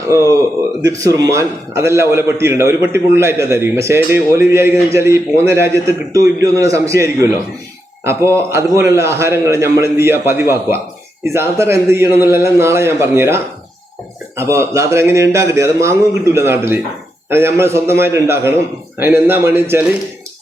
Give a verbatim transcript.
ദിപ്സ് റുമാൻ അതെല്ലാം ഓല പെട്ടിയിട്ടുണ്ട്. ഒരു പെട്ടി ഫുള്ളായിട്ട് അതായിരിക്കും. പക്ഷേ അതിൽ ഓല വിചാരിക്കുന്നത് വെച്ചാൽ ഈ പോകുന്ന രാജ്യത്ത് കിട്ടുമോ ഇല്ലയോ എന്നുള്ള സംശയമായിരിക്കുമല്ലോ. അപ്പോൾ അതുപോലുള്ള ആഹാരങ്ങൾ നമ്മൾ എന്ത് ചെയ്യുക, പതിവാക്കുക. ഈ സാത്തറ എന്ത് ചെയ്യണം എന്നുള്ളതെല്ലാം നാളെ ഞാൻ പറഞ്ഞുതരാം. അപ്പോൾ സാത്തറ എങ്ങനെ ഉണ്ടാക്കട്ടെ, അത് മാങ്ങും കിട്ടൂല നാട്ടിൽ, അത് നമ്മൾ സ്വന്തമായിട്ട് ഉണ്ടാക്കണം. അതിനെന്താ വേണ്ടി വെച്ചാൽ